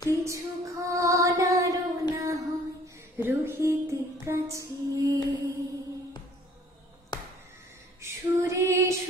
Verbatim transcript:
কিছুক্ষণ আরো না হয় রহিতে কাছে সুরে